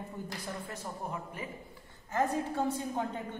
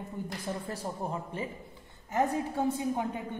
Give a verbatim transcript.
with the surface of a hot plate. As it comes in contact with